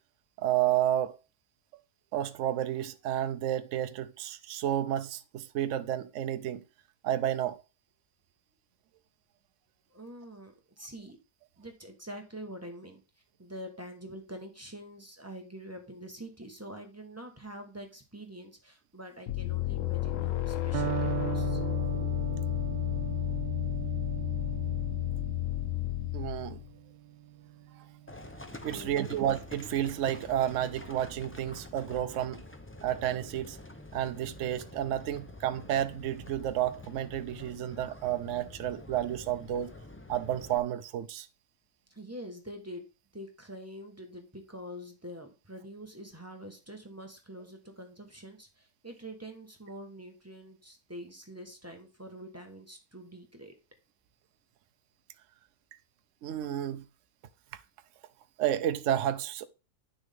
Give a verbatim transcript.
uh, uh, strawberries, and they tasted so much sweeter than anything I buy now. Mm, see, that's exactly what I mean. The tangible connections. I grew up in the city, so I did not have the experience, but I can only imagine how special it was. Mm, it's really what it feels like uh, magic watching things uh, grow from uh, tiny seeds and this taste. Uh, nothing compared due to the documentary dishes and the uh, natural values of those urban farmed foods. Yes, they did. They claimed that because the produce is harvested much closer to consumptions, it retains more nutrients, there is less time for vitamins to degrade. Mm, uh, it's the hugs